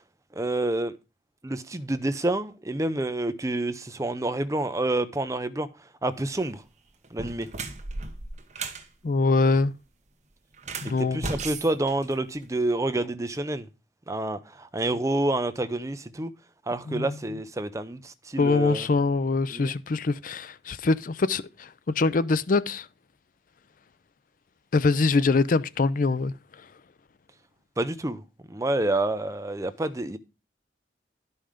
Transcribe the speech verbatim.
Heu, le style de dessin et même, heu, que ce soit en noir et blanc, heu, pas en noir et blanc, un peu sombre, l'animé. Ouais, Et tu non. plus un peu toi dans, dans l'optique de regarder des shonen. Un, un héros, un antagoniste et tout. Alors que là, c'est, ça va être un autre Pas style vraiment euh, ça, ouais. C'est animé. c'est plus le, f- ce fait. En fait, c'est- quand tu regardes Death Note, eh, vas-y, je vais dire les termes, tu t'ennuies en vrai. Pas du tout. Moi, il y a, il y a pas des...